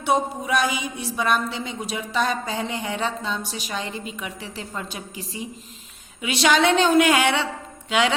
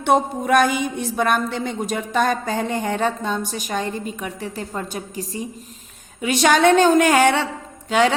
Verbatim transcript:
तो पूरा ही इस बरामदे में गुजरता है। पहले हैरत नाम से शायरी भी करते थे, पर जब किसी रिसाले ने उन्हें हैरत